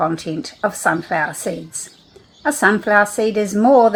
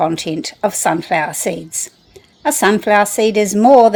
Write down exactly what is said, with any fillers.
content of sunflower seeds. A sunflower seed is more